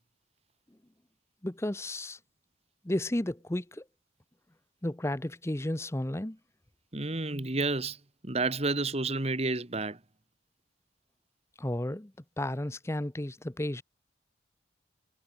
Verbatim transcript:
because they see the quick the gratifications online. Mm, yes, that's why the social media is bad. Or the parents can teach the patient